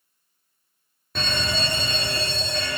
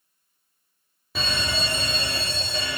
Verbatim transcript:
(no speech)